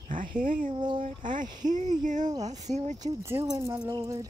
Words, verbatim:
I hear you, Lord. I hear you. I see what you're doing, my Lord.